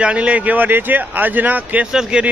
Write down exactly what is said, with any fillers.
જાણી લે કેવા રહે છે આજના કેસર કેરી